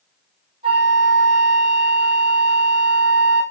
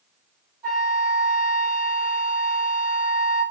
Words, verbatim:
(no speech)